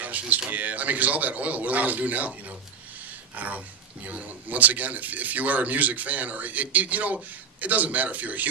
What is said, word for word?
managing the storm? Yeah. I mean, because all that oil, what are they going to do now? You know, I don't know. You know, once again, if if you are a music fan, or it, it, you know, it doesn't matter if you're a human.